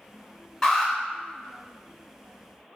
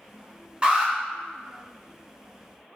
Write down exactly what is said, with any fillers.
(no speech)